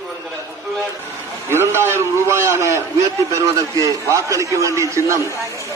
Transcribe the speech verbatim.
இரண்டாயிரம் ரூபாயாக உயர்த்தி பெறுவதற்கு வாக்களிக்க வேண்டிய சின்னம்